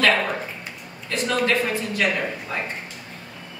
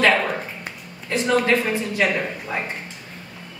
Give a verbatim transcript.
network. It's no difference in gender. Like,